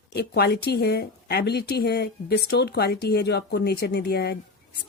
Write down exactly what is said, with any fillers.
एक क्वालिटी है, एबिलिटी है, बिस्टोर्ड क्वालिटी है जो आपको नेचर ने दिया है,